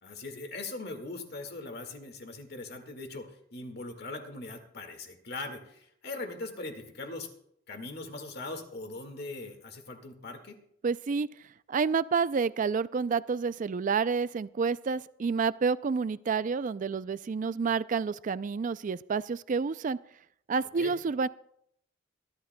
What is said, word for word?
Así es, e eso me gusta, eso la verdad sí me se me hace interesante, de hecho, involucrar a la comunidad parece clave. ¿Hay herramientas para identificar los caminos más usados o dónde hace falta un parque? Pues sí, hay mapas de calor con datos de celulares, encuestas y mapeo comunitario donde los vecinos marcan los caminos y espacios que usan. Así los Okey. urbanos